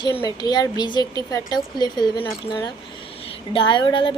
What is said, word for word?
যে material bridge রেকটিফায়ারটাও খুলে ফেলবেন আপনারা। ডায়োড আলা